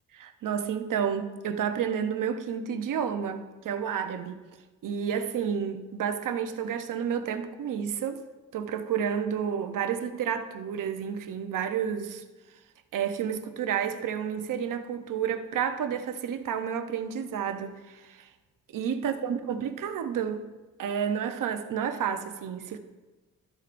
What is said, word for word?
Nossa, então, eu tô aprendendo o meu quinto idioma, que é o árabe. E assim, basicamente estou gastando meu tempo com isso. Tô procurando várias literaturas, enfim, vários é, filmes culturais para eu me inserir na cultura para poder facilitar o meu aprendizado. E tá sendo complicado. É, não é fácil, não é fácil, assim.